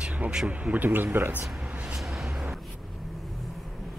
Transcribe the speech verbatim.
В общем, будем разбираться.